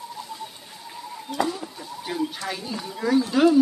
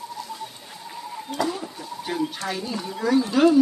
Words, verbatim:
chừng chàyนี่ไอ้เด้ง